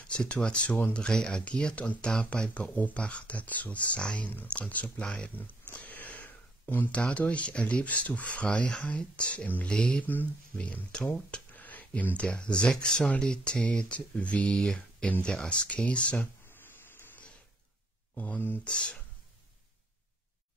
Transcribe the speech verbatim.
Situation reagiert und dabei Beobachter zu sein und zu bleiben. Und dadurch erlebst du Freiheit im Leben wie im Tod, in der Sexualität wie in der Askese. Und